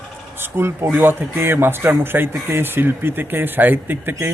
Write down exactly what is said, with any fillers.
school পড়ুয়া থেকে মাস্টারমশাই থেকে শিল্পী থেকে সাহিত্যিক থেকে